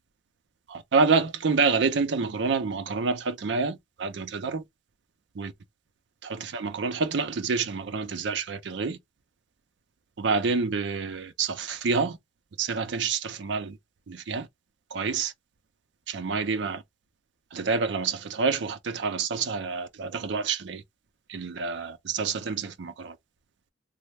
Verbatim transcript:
آه، طبعا بقى تكون بقى غليت انت المكرونه، المكرونه بتحط ميه على قد ما تقدر، وتحط فيها المكرونه، تحط نقطه زيت عشان المكرونه تلزق شويه بتتغلي، وبعدين بتصفيها وتسيبها تنشف، تصفي الميه اللي فيها كويس، عشان الميه دي ما هتتعبك لو ما صفيتهاش وحطيتها على الصلصه، هتبقى تاخد وقت عشان ايه ال- الصلصه تمسك في المكرونه.